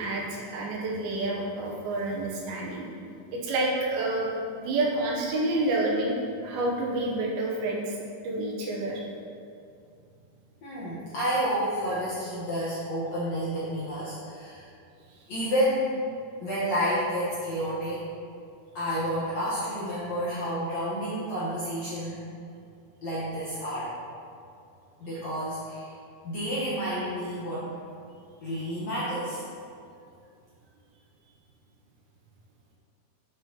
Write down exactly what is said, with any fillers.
adds another layer of our understanding. It's like uh, we are constantly learning how to be better friends to each other. Hmm. I hope we always keep this openness between us. Even when life gets chaotic, I want us to remember how grounding conversation like this are because they remind me what really matters.